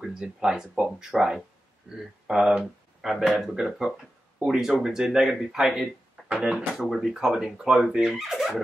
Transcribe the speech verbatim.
organs in place, a bottom tray. Mm. Um, and then we're going to put all these organs in. They're going to be painted, and then it's all going to be covered in clothing.